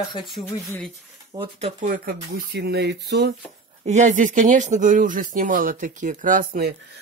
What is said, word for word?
Я хочу выделить вот такое, как гусиное яйцо. Я здесь, конечно, говорю, уже снимала такие красные.